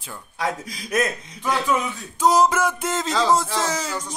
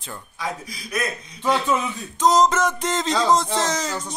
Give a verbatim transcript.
Ciao. Hadi. E, tu tutti. Tu brativi di Mozze.